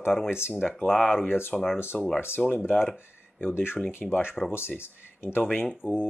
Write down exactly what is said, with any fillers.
botar um eSIM da Claro e adicionar no celular. Se eu lembrar, eu deixo o link embaixo para vocês. Então vem o